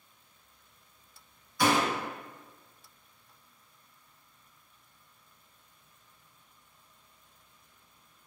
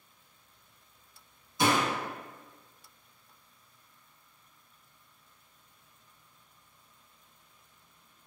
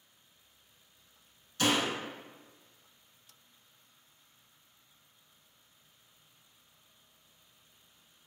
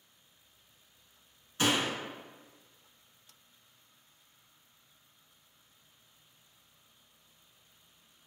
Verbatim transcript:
(no speech)